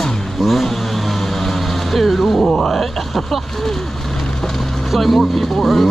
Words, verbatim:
Dude, what? It's like more people are over.